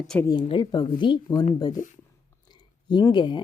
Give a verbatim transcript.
ஆச்சரியங்கள் பகுதி ஒன்பது. இங்கே